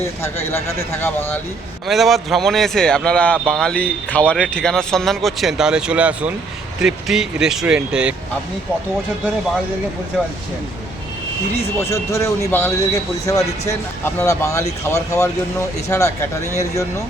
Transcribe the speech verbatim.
থাকা এলাকাতে থাকা বাঙালি। আহমেদাবাদ ভ্রমণে এসে আপনারা বাঙালি খাবারের ঠিকানার সন্ধান করছেন, তাহলে চলে আসুন তৃপ্তি রেস্টুরেন্টে। আপনি কত বছর ধরে বাঙালিদেরকে পরিষেবা দিচ্ছেন? তিরিশ বছর ধরে উনি বাঙালিদেরকে পরিষেবা দিচ্ছেন। আপনারা বাঙালি খাবার খাওয়ার জন্য, এছাড়া ক্যাটারিংয়ের জন্য